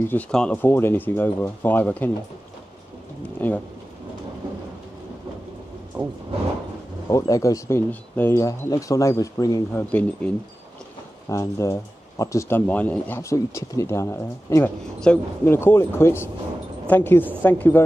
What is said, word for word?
You just can't afford anything over a fiver, can you? Anyway. Oh, oh, there goes the bins. The uh, next door neighbour's bringing her bin in, and uh, I've just done mine, and absolutely tipping it down out there. Anyway, so I'm going to call it quits. Thank you, thank you very much.